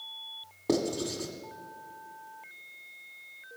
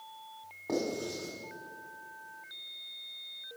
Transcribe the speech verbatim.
(no speech)